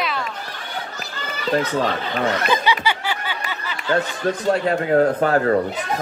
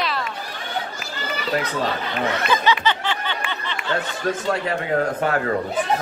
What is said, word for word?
Thanks a lot. All right. That's, that's like having a five-year-old.